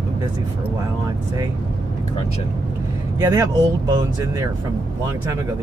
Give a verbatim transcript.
been busy for a while, I'd say. Be crunching. Yeah, they have old bones in there from a long time ago. They